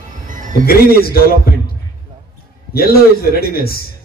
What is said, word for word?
Green is development. Yellow is readiness.